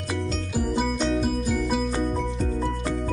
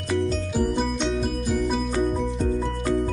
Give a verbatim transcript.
(no speech)